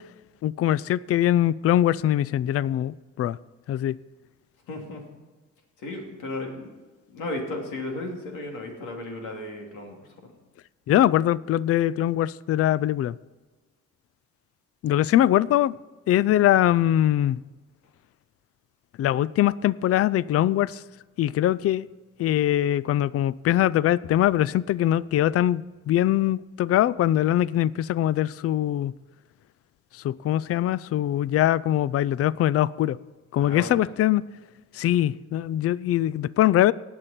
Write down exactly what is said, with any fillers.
un comercial que vi en Clone Wars en emisión y era como, bro, así. Sí, pero no he visto, si te soy sincero, yo no he visto la película de Clone Wars. Yo no me acuerdo el plot de Clone Wars de la película. Lo que sí me acuerdo es de la um, las últimas temporadas de Clone Wars y creo que eh, cuando como empiezan a tocar el tema, pero siento que no quedó tan bien tocado cuando el Anakin empieza como a meter su, su ¿cómo se llama? Su ya como bailoteos con el lado oscuro. Como que esa cuestión, sí, ¿no? Yo, y después en Rebels